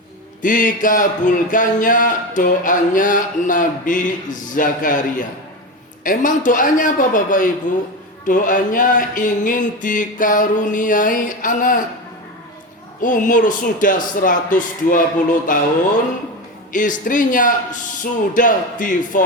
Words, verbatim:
dikabulkannya doanya Nabi Zakaria. Emang doanya apa Bapak Ibu? Doanya ingin dikaruniai anak. Umur sudah seratus dua puluh tahun, istrinya sudah divonis